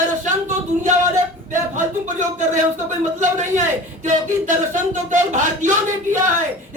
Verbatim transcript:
दर्शन तो दुनिया वाले बेफालतू प्रयोग कर रहे हैं, उसका कोई मतलब नहीं है, क्योंकि दर्शन तो केवल भारतीयों ने किया है।